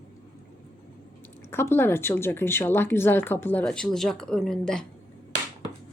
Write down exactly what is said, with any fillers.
Kapılar açılacak inşallah. Güzel kapılar açılacak önünde.